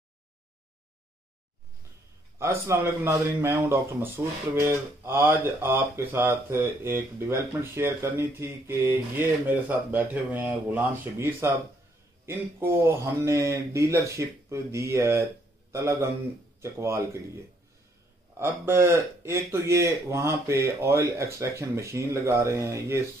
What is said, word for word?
अस्सलाम वालेकुम नाज़रीन, मैं हूं डॉक्टर मसूद परवेज। आज आपके साथ एक डेवलपमेंट शेयर करनी थी कि ये मेरे साथ बैठे हुए हैं गुलाम शबीर साहब। इनको हमने डीलरशिप दी है तलागंग चकवाल के लिए। अब एक तो ये वहां पे ऑयल एक्सट्रैक्शन मशीन लगा रहे हैं, ये